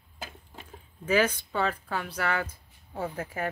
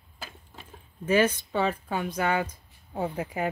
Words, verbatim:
This part comes out of the cabbage.